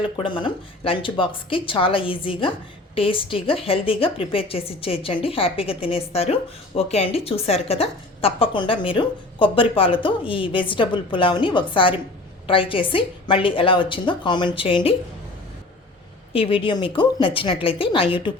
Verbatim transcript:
కూడా మనం లంచ్ బాక్స్కి చాలా ఈజీగా టేస్టీగా హెల్తీగా ప్రిపేర్ చేసి ఇచ్చేయచ్చండి. హ్యాపీగా తినేస్తారు. ఓకే అండి, చూసారు కదా. తప్పకుండా మీరు కొబ్బరి పాలతో ఈ వెజిటబుల్ పులావ్ని ఒకసారి ట్రై చేసి మళ్ళీ ఎలా వచ్చిందో కామెంట్ చేయండి. ఈ వీడియో మీకు నచ్చినట్లయితే నా యూట్యూబ్